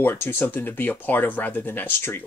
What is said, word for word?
to something to be a part of rather than that street.